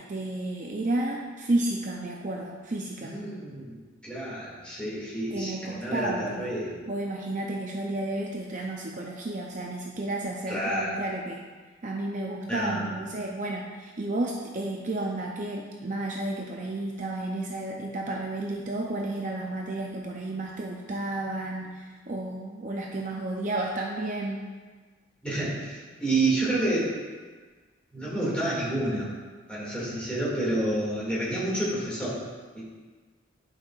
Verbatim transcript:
De, era física, me acuerdo, física. Que me costaba, porque vos imagínate que yo al día de hoy estoy estudiando psicología, o sea, ni siquiera se acerca, claro que a mí me gustaba, entonces, bueno, ¿y vos eh, qué onda? ¿Qué, más allá de que por ahí estabas en esa etapa rebelde y todo, cuáles eran las materias que por ahí más te gustaban o, o las que más odiabas también? Y yo creo que no me gustaba ninguna, para ser sincero, pero dependía mucho del profesor.